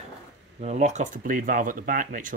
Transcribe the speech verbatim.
I'm going to lock off the bleed valve at the back, make sure